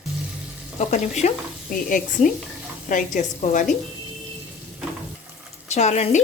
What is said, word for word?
ఒక నిమిషం ఈ ఎగ్స్ని ఫ్రై చేసుకోవాలి. చాలండి.